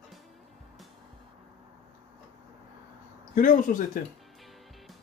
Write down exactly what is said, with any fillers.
Görüyor musunuz eti?